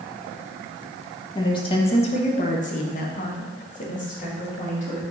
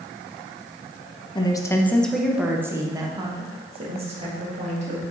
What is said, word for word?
And there's ten cents for your bird seed in that pot. So Missus Becker pointing to it.